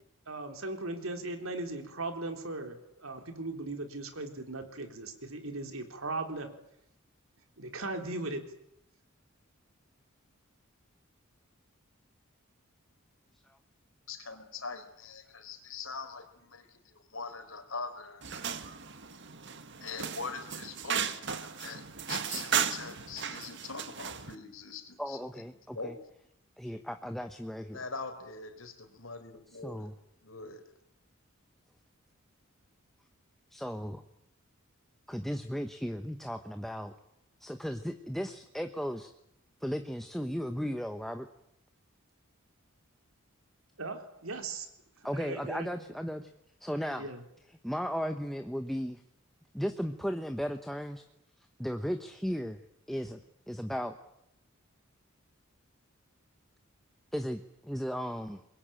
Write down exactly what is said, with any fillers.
um, Second Corinthians eight nine is a problem for uh, people who believe that Jesus Christ did not pre-exist. It, it is a problem. They can't deal with it. It's kind of tight because it sounds like we make it one or the other. And what is this book that doesn't talk about pre-existence? Oh, okay, okay. Here, I, I got you right here. That out there, just to muddy the So, good. So, could this rich here be talking about? So, because th- this echoes Philippians two. You agree, though, Robert? Uh, yes. Okay, I, I got you. I got you. So now, yeah. my argument would be, just to put it in better terms, the rich here is is about is a is a um